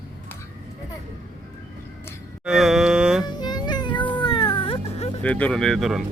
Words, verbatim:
내 turun, 내 turun.